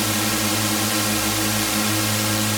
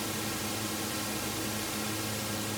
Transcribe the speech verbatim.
(no speech)